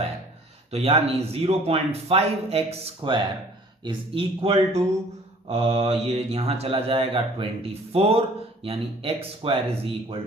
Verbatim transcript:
तो यानी zero point five x square is equal to ये यहां चला जाएगा ट्वेंटी फोर, यानी एक्स स्क्वायर इज इक्वल